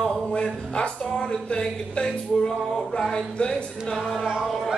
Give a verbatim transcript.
When I started thinking things were alright, things are not alright.